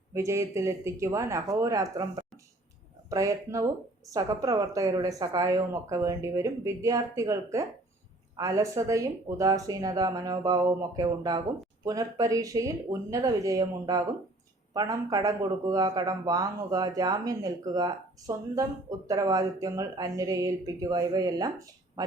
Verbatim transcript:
വിജയത്തിലെത്തിക്കുവാൻ അഹോരാത്രം പ്രയത്നവും സഹപ്രവർത്തകരുടെ സഹായവും ഒക്കെ വേണ്ടിവരും. വിദ്യാർത്ഥികൾക്ക് അലസതയും ഉദാസീനത മനോഭാവവും ഒക്കെ ഉണ്ടാകും. പുനർപരീക്ഷയിൽ ഉന്നത വിജയമുണ്ടാകും. പണം കടം കൊടുക്കുക, കടം വാങ്ങുക, ജാമ്യം നിൽക്കുക, സ്വന്തം ഉത്തരവാദിത്വങ്ങൾ അന്യരെ ഏൽപ്പിക്കുക, ഇവയെല്ലാം